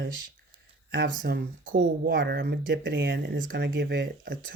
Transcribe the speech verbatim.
I have some cool water. I'm going to dip it in, and it's going to give it a